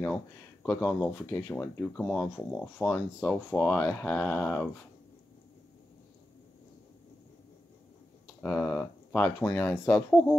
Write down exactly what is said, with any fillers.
You know, click on notification when it do come on for more fun. So far, I have uh, five twenty-nine subs. Woohoo!